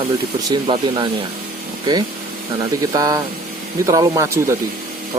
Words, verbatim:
sambil dibersihin platinanya. Oke, nah nanti kita, ini terlalu maju tadi,